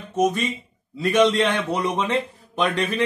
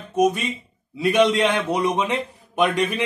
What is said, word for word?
को भी निकाल दिया है वो लोगों ने, पर डेफिनेटली